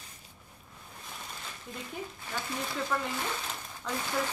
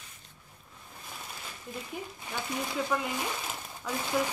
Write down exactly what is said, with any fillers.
ये देखिए, rough newspaper लेंगे और इस तरह